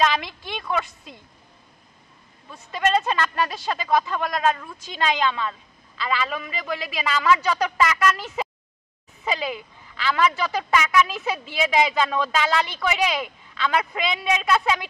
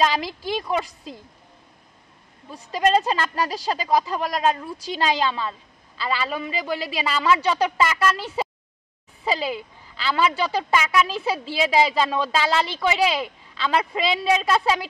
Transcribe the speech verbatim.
আমি কি করছি বুঝতে পেরেছেন? আপনাদের সাথে কথা বলার আর রুচি নাই আমার। আর আলমরে বলে দেন আমার যত টাকা নিছে ছেলে আমার যত টাকা নিছে দিয়ে দেয় জানো, দালালি করে আমার ফ্রেন্ডের কাছে আমি